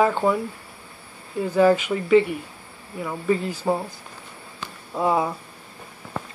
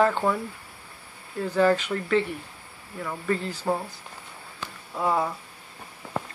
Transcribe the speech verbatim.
black one is actually Biggie, you know, Biggie Smalls. Uh,